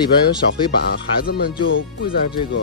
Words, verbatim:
里边有小黑板，孩子们就跪在这个